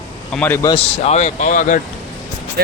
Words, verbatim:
અમારી બસ આવે પાવાગઢ